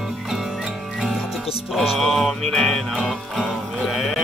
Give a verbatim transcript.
tylko spójrz. O, Milena, o, Milena.